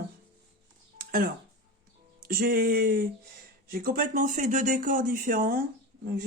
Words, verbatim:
Alors, j'ai complètement fait deux décors différents. Donc